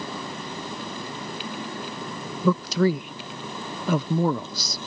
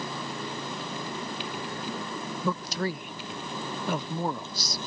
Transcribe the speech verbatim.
Book three of Morals.